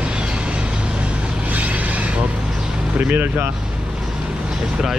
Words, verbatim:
Ó, primeira já extraída.